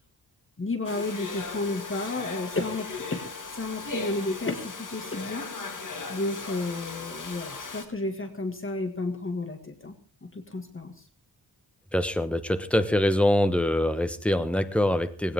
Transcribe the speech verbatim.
Libre à eux de comprendre ou pas, heu, sans rentrer sans rentrer dans les détails, c'est plutôt ciblé. Donc heu, voilà, je pense que je vais faire comme ça et pas me prendre la tête, hein, en toute transparence. Bien sûr, bah, tu as tout à fait raison de rester en accord avec tes